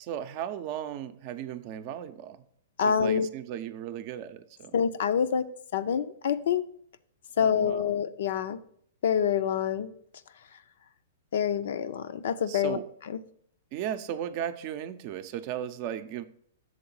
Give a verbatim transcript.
So how long have you been playing volleyball? Since, like, it Um, seems like you were really good at it, so since I was, like, seven, I think. Oh, wow. So, yeah, very, very long. Very, very long. That's a very long So time. yeah, so what got you into it? So tell us, like, give